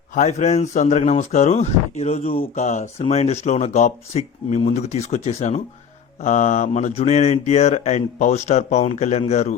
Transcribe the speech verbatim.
Hi friends, అందరికి నమస్కారం. ఈరోజు ఒక సినిమా ఇండస్ట్రీలో ఉన్న గాసిప్ మీ ముందుకు తీసుకొచ్చేసాను. మన junior NTR and power star Pawan Kalyan గారు